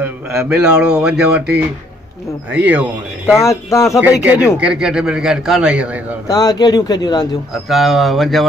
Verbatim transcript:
मिलाणो वंज वठी ये हो ता ता सभई खेडियो क्रिकेट में कान आई ता केडियो खेडियो रांदियो ता वंज